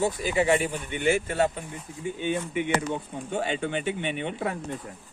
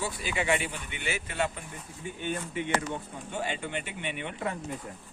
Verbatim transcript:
Box एका गाडीमध्ये दिले, त्याला आपण बेसिकली एएमटी गिअर बॉक्स म्हणतो, ऑटोमॅटिक मॅन्युअल ट्रान्समिशन.